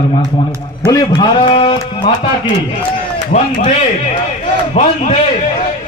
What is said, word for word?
बोलिए भारत माता की वंदे वंदे।